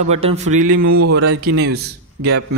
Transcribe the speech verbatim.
Button freely move हो रहा है कि नहीं उस गैप में।